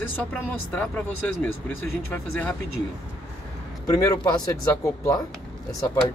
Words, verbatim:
É só para mostrar para vocês mesmo, por isso a gente vai fazer rapidinho. O primeiro passo é desacoplar essa parte